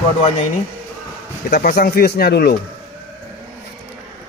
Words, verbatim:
Dua-duanya ini kita pasang fuse-nya dulu.